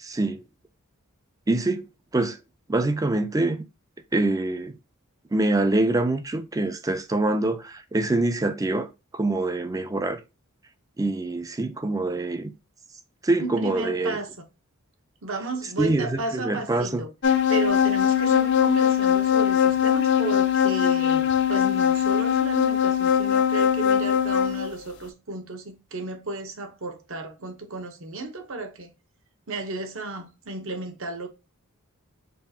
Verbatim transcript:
Sí. Y sí, pues básicamente eh, me alegra mucho que estés tomando esa iniciativa como de mejorar y sí, como de, sí, Un como primer de, paso. Vamos, voy sí, es da- el paso a primer paso. pasito, pero tenemos que seguir conversando sobre estos temas porque, pues, no solo es la alimentación, sino que hay que mirar cada uno de los otros puntos y qué me puedes aportar con tu conocimiento para que me ayudes a, a implementarlo